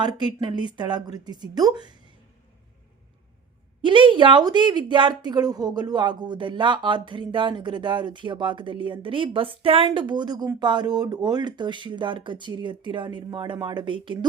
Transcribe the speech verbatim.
ಮಾರ್ಕೆಟ್ನಲ್ಲಿ ಸ್ಥಳ ಗುರುತಿಸಿದ್ದು ಇಲ್ಲಿ ಯಾವುದೇ ವಿದ್ಯಾರ್ಥಿಗಳು ಹೋಗಲು ಆಗುವುದಿಲ್ಲ. ಆದ್ದರಿಂದ ನಗರದ ಹೃದಯ ಭಾಗದಲ್ಲಿ ಅಂದರೆ bus stand, ಬೋಧಗುಂಪಾ road, old tahsildar ಕಚೇರಿ ಹತ್ತಿರ ನಿರ್ಮಾಣ ಮಾಡಬೇಕೆಂದು